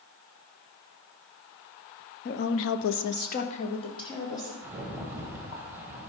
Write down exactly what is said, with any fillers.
Her own helplessness struck her with a terrible sorrow.